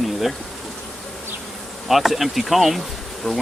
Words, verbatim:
Neither. Lots of empty comb.